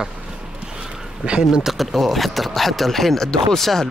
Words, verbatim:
الحين ننتقل، حتى حتى الحين الدخول سهل.